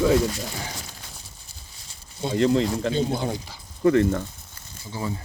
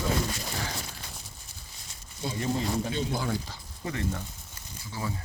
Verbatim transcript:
써야 된다. 어, 아, 연못 있는 거 연못 하나 있다. 그것도 있나? 잠깐만요.